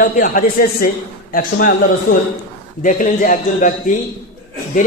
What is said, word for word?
হাদিসে এসেছে এক সময় আল্লাহ রাসূল দেখলেন যে একজন ব্যক্তি